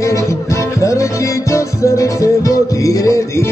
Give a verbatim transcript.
sir की जो sir से वो धीरे धीरे